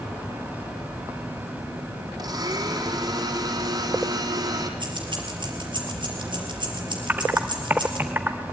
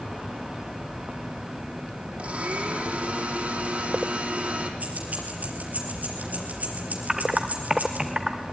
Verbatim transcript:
(no speech)